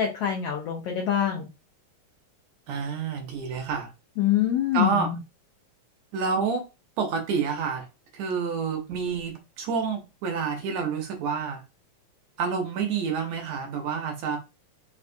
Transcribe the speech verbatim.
แต่คลายเหงาลงไปได้บ้าง อา ดีเลยค่ะ อืก็ ม แล้วปกติอะค่ะ คือมีช่วงเวลาที่เรารู้สึกว่า อารมณ์ไม่ดีบ้างไหมคะ? แบบว่าอาจจะ